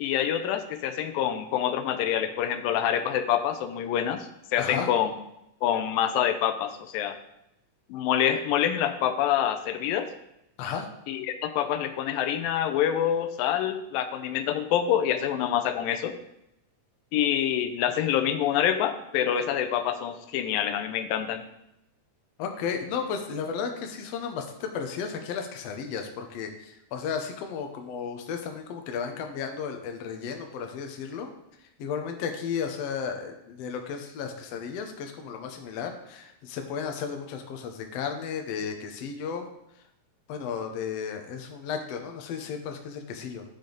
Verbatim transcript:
Y hay otras que se hacen con, con otros materiales. Por ejemplo, las arepas de papas son muy buenas. Se hacen con, con masa de papas. O sea, moles, moles las papas hervidas. Ajá. Y estas papas les pones harina, huevo, sal, las condimentas un poco y haces una masa con eso. Y le haces lo mismo a una arepa, pero esas de papas son geniales. A mí me encantan. Ok, no, pues la verdad que sí suenan bastante parecidas aquí a las quesadillas, porque, o sea, así como, como ustedes también como que le van cambiando el, el relleno, por así decirlo. Igualmente aquí, o sea, de lo que es las quesadillas, que es como lo más similar, se pueden hacer de muchas cosas, de carne, de quesillo, bueno, de, es un lácteo, ¿no? No sé si sepas qué es el quesillo.